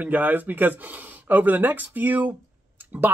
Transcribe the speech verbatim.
guys, because over the next few